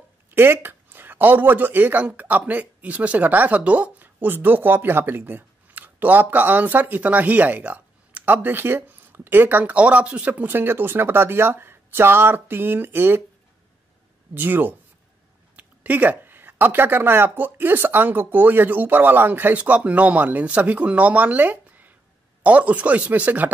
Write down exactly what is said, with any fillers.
एक, और वो जो एक अंक आपने इसमें से घटाया था दो, उस दो को आप यहाँ पे लिख दें तो आपका आंसर इतना ही आएगा। अब देखिए एक अंक और आपसे उससे पूछेंगे तो उसने बता दिया चार तीन एक जीरो, ठीक है। अब क्या करना है आपको, इस अंक को, यह जो ऊपर वाला अंक है इसको आप नौ मान लें, सभी को नौ मान लें और उसको इसमें से घटा